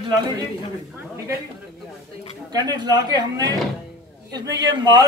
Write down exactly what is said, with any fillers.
ढिला लीजिए, ठीक है जी। कैंडिडेट ढिला के हमने इसमें ये माल